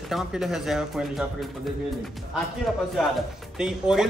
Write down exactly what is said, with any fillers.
Tem uma pilha reserva com ele já para ele poder ver ali. Aqui, rapaziada, tem orelha